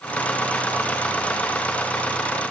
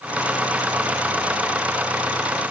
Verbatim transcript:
(no speech)